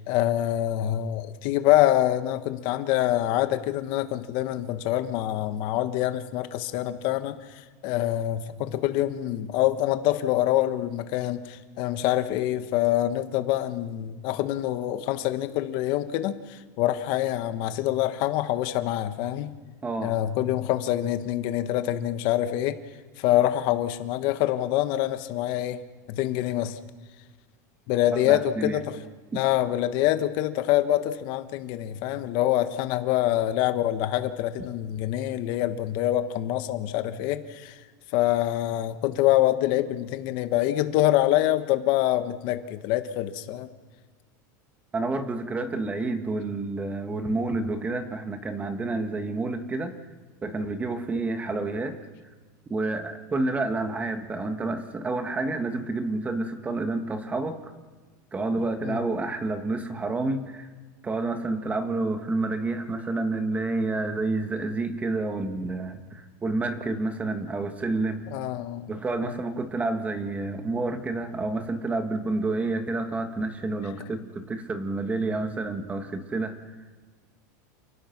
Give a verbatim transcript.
آه تيجي بقى، انا كنت عندي عاده كده ان انا كنت دايما كنت شغال مع مع والدي يعني في مركز الصيانه بتاعنا. آه فكنت كل يوم أو انضف له اروق له المكان، آه مش عارف ايه، فنفضل بقى ن- اخد منه خمسة جنيه كل يوم كده، واروح هي- مع سيدي الله يرحمه احوشها معاه، فاهم؟ اه. آه كل يوم خمسة جنيه، اتنين جنيه، تلاتة جنيه، مش عارف ايه. فاروح احوشهم، اجي اخر رمضان الاقي نفسي معايا ايه ميتين جنيه مثلا. مبلغ بلديات وكده تخ... كبير. لا بلديات وكده، تخيل بقى طفل معاه ميتين جنيه، فاهم؟ اللي هو اتخانق بقى لعبة ولا حاجة ب تلاتين جنيه، اللي هي البندقية بقى القناصة ومش عارف ايه. فكنت بقى بقضي العيد بال ميتين جنيه، بقى يجي الظهر عليا افضل بقى متنكد، العيد خلص، فاهم؟ انا برضو ذكريات العيد وال- والمولد وكده، فاحنا كان عندنا زي مولد كده، فكانوا بيجيبوا فيه حلويات وكل بقى الالعاب بقى. وانت بس اول حاجه لازم تجيب مسدس الطلق ده انت واصحابك، تقعدوا بقى مم. تلعبوا احلى بليس وحرامي. تقعدوا مثلا تلعبوا في المراجيح مثلا اللي هي زي الزقازيق كده وال... والمركب مثلا او السلم. اه. وتقعد مثلا ممكن تلعب زي قمار كده، او مثلا تلعب بالبندقية كده وتقعد تنشل، ولو كسبت بتكسب ميدالية مثلا او سلسلة.